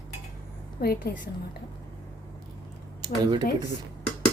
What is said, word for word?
White rice అన్నమాట. White rice